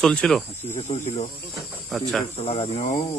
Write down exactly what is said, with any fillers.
চলছিল চলছিল আচ্ছা লাগা দিন